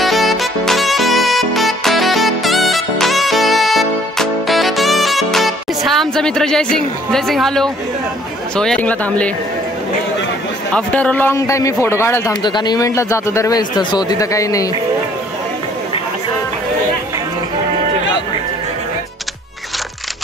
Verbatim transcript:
आमचा मित्र Jaisingh Jaisingh hello. So या थांबले. After a long time me photo काढायला थांबतो कारण इव्हेंटला जातो दरवेळेस तर. सो तिथं काही नाही.